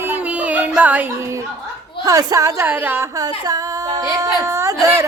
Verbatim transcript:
वीणाबाई हसा जरा हसा जरा